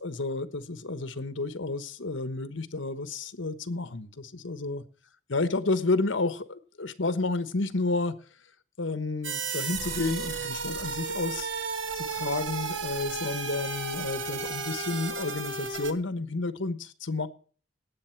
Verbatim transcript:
Also, das ist also schon durchaus, äh, möglich, da was, äh, zu machen. Das ist also ja, ich glaube, das würde mir auch Spaß machen, jetzt nicht nur, ähm, dahin zu gehen und den Sport an sich auszutragen, äh, sondern, äh, vielleicht auch 'n bisschen Organisation dann im Hintergrund zu ma